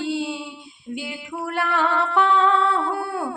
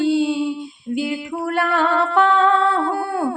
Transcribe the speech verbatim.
विठुला पाहू